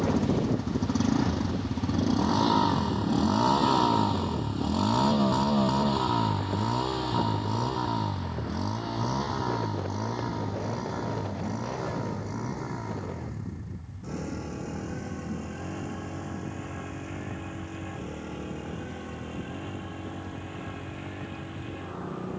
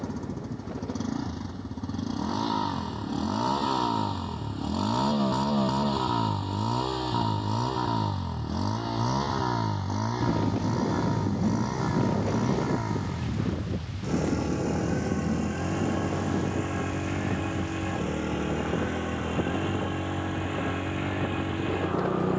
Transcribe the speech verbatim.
(no speech)